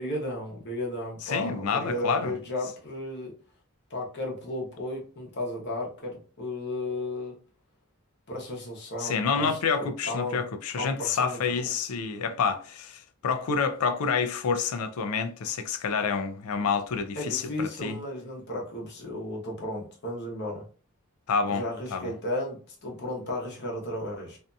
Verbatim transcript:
Obrigadão, obrigadão. Sim, pá, nada, obrigado claro. desde já por, eh, pá, quer pelo apoio que me estás a dar, quer por, eh, por essa solução, Sim, não, por não te isto, porque preocupes, não te está, preocupes. A está gente parecendo safa que. isso e, epá, procura, procura aí força na tua mente. Eu sei que se calhar é, um, é uma altura É difícil para difícil, ti. mas não te preocupes, eu estou pronto, vamos embora. Tá bom, Já tá arrisquei bom. tanto, estou pronto para arriscar outra vez.